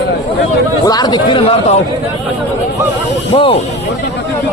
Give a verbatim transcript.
والعرض كتير النهارده اهو.